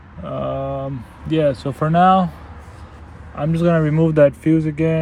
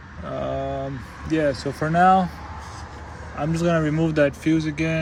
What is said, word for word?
Um, yeah, so for now, I'm just gonna remove that fuse again.